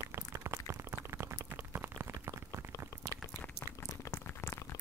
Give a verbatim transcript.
(no speech)